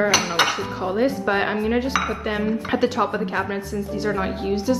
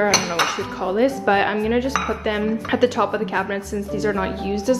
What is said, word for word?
I don't know what you'd call this, but I'm gonna just put them at the top of the cabinet since these are not used as